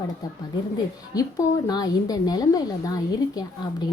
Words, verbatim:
படத்தை பகிர்ந்து இப்போ நான் இந்த நிலைமையில தான் இருக்கேன் அப்படின்னு